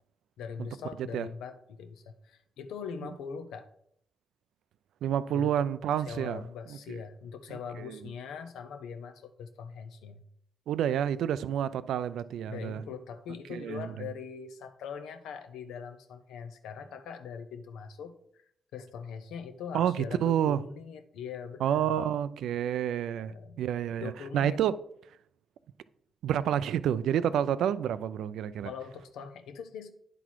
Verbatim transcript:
Dari Untuk Bristol budget tiga ya? lipat juga bisa. Itu lima puluh Kak. lima puluhan Untuk pounds sewa ya? bus Oke. ya, untuk sewa Oke. busnya sama biaya masuk ke Stonehenge-nya. Udah ya, itu udah semua total ya berarti ya. Udah Udah. include, tapi itu Oke, di luar udah. dari shuttle-nya Kak, di dalam Stonehenge. Karena Kakak dari pintu masuk ke Stonehenge-nya itu Oh harus gitu. jalan dua puluh menit. Iya benar. Oke. Ya, ya, ya. dua puluh Nah itu menit. berapa lagi itu? Jadi total-total berapa bro kira-kira? Kalau untuk Stonehenge itu sih